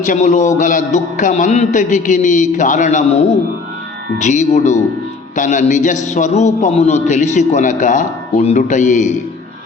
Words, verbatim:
ప్రపంచములో గల దుఃఖమంతటికి కారణము జీవుడు తన నిజస్వరూపమును తెలిసి కొనక ఉండుటయే.